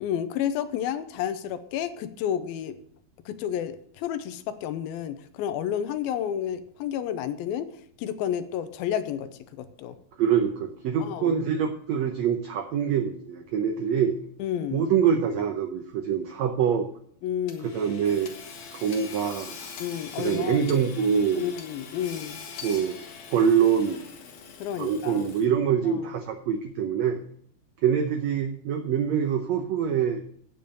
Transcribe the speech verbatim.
음 그래서 그냥 자연스럽게 그쪽이 그쪽에 표를 줄 수밖에 없는 그런 언론 환경을 환경을 만드는 기득권의 또 전략인 거지 그것도. 그러니까 기득권 어. 세력들을 지금 잡은 게 문제야. 걔네들이 음. 모든 걸 다 장악하고 있어. 지금 사법, 음. 그다음에 검사, 음. 그다음에 행정부, 음. 음. 뭐 언론, 그러니까. 방송 뭐 이런 걸 지금 어. 다 잡고 있기 때문에 걔네들이 몇, 몇 명에서 소수의